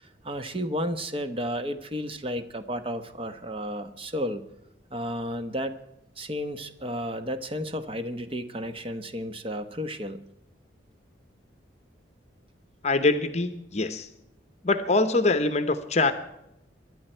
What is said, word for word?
Uh, she once said uh, it feels like a part of her uh, soul. Uh, that seems uh, that sense of identity connection seems uh, crucial. Identity, yes, but also the element of cha-